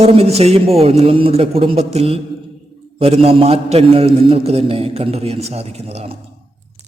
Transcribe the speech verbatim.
ഇത് ചെയ്യുമ്പോൾ നിങ്ങളുടെ കുടുംബത്തിൽ വരുന്ന മാറ്റങ്ങൾ നിങ്ങൾക്ക് തന്നെ കണ്ടറിയാൻ സാധിക്കുന്നതാണ്.